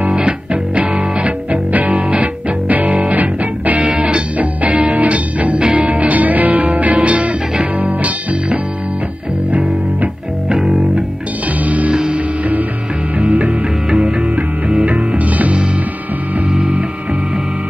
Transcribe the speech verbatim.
(no speech)